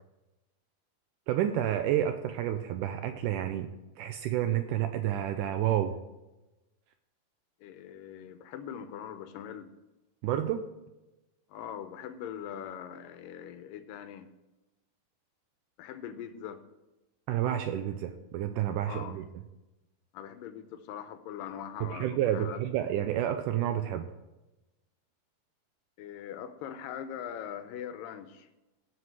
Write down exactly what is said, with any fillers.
طب انت ايه اكتر حاجة بتحبها اكلة يعني تحس كده ان انت لا ده ده واو؟ إيه، بحب المكرونة البشاميل. برضو. اه وبحب ال ايه إيه تاني، بحب البيتزا. انا بعشق البيتزا بجد، انا بعشق اه البيتزا. انا بحب البيتزا بصراحة بكل انواعها بتحب واشكالها. بتحب يعني ايه اكتر نوع بتحبه؟ إيه اكتر حاجة، هي الرانش.